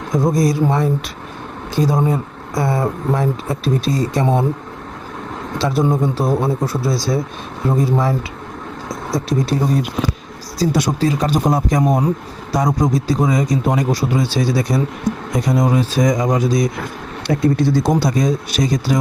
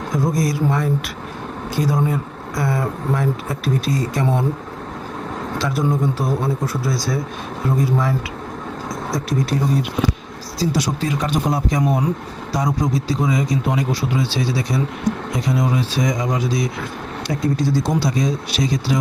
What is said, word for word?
রোগীর মাইন্ড কী ধরনের mind activity কেমন, তার জন্য কিন্তু অনেক ওষুধ রয়েছে। রোগীর মাইন্ড অ্যাক্টিভিটি, রোগীর চিন্তা শক্তির কার্যকলাপ কেমন, তার উপর ভিত্তি করে কিন্তু অনেক ওষুধ রয়েছে। যে দেখেন এখানেও রয়েছে। আবার যদি অ্যাক্টিভিটি যদি কম থাকে সেই ক্ষেত্রে